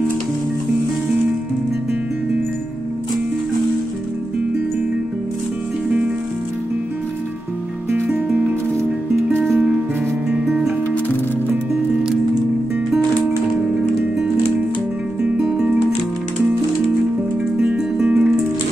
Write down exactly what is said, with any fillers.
(no speech)